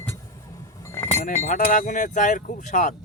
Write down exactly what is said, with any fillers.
মানে ভাটার আগুনের চায়ের খুব স্বাদ।